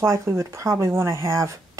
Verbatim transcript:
likely would probably want to have